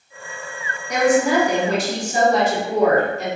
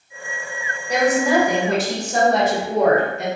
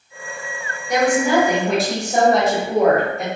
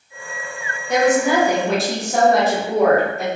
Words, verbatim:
There was nothing which he so much abhorred at